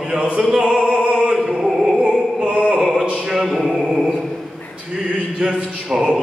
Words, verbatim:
Я знаю, почему ты, девчонка,